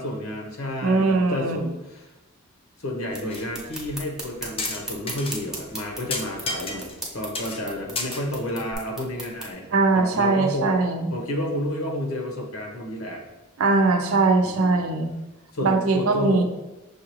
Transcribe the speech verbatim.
ส่วนงานใช่แต่ส่วนส่วนใหญ่หน่วยงานที่ให้บริการประชาชนไม่ค่อยมีหรอกมาก็จะมาสายหน่อยก็ก็จะไม่ค่อยตรงเวลาเอาพูดง่ายๆอ่าใช่ใช่ผมคิดว่าคุณลุยก็คงเจอประสบการณ์ตรงนี้แหละอ่าใช่ใช่บางทีก็มี